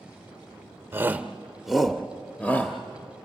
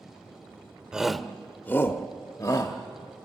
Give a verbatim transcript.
(no speech)